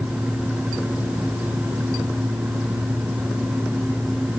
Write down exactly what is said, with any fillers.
(no speech)